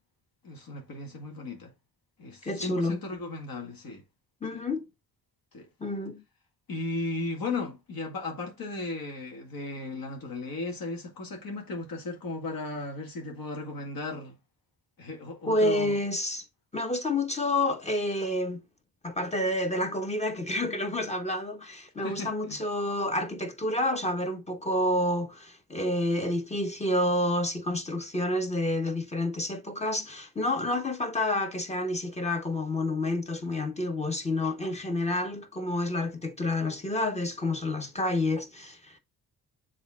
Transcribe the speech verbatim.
Es una experiencia muy bonita. Es Qué cien por ciento chulo. recomendable, sí. Ujú, Sí. mm, Y bueno, y apa- aparte de, de la naturaleza y esas cosas, ¿qué más te gusta hacer como para ver si te puedo recomendar eh, o- otro? Pues me gusta mucho, eh, aparte de, de la comida, que creo que no hemos hablado, me gusta mucho arquitectura, o sea, ver un poco eh, edificios y construcciones de, de diferentes épocas. No, no hace falta que sean ni siquiera como monumentos muy antiguos, sino en general cómo es la arquitectura de las ciudades, cómo son las calles.